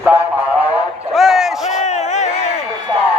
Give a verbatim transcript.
Hey!